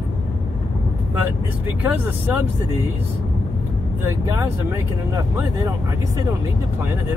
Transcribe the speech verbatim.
But it's because of subsidies, the guys are making enough money. They don't, I guess they don't need to plant it. They